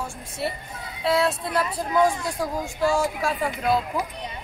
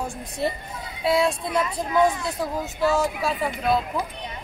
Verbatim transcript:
ε, ώστε να προσαρμόζονται στο γούστο του κάθε ανθρώπου.